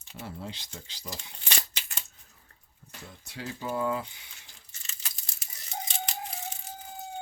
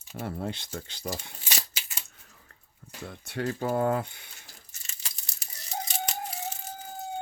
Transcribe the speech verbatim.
Oh, nice thick stuff. Get that tape off.